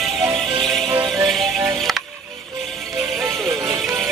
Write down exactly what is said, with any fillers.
(no speech)